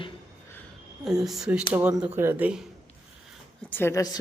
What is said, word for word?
সুইচটা বন্ধ করে দিই। আচ্ছা, এটা